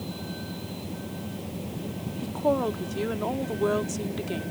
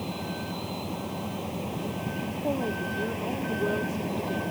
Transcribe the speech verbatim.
corner with you and all the world seemed again